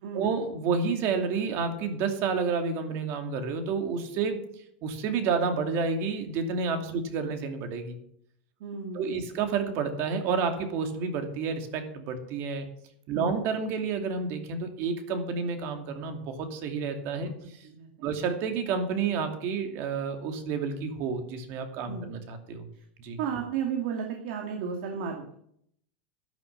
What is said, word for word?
तो हुँ, वही सैलरी आपकी दस साल अगर आप ये कंपनी में काम कर रहे हो, तो उससे उससे भी ज़्यादा बढ़ जाएगी, जितने आप स्विच करने से नहीं बढ़ेगी। तो हुँ, इसका फ़र्क पड़ता है और आपकी पोस्ट भी बढ़ती है, रिस्पेक्ट बढ़ती है। लॉन्ग टर्म के लिए अगर हम देखें तो एक कंपनी में काम करना बहुत सही रहता है, बहुत सही रहता है। बशर्ते कि कंपनी आपकी अ, उस लेवल की हो जिसमें आप काम हुँ, करना चाहते हो। जी। तो आपने अभी बोला था कि आपने दो साल मार